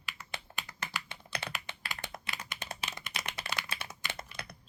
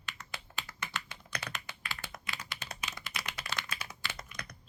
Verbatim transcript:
(no speech)